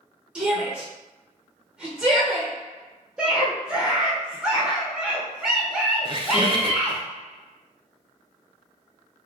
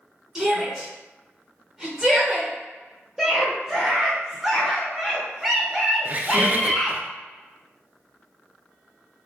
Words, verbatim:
Damn it! Damn it! Damn it!